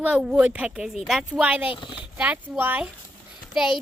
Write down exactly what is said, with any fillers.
Woodpeckers eat. That's why they. That's why they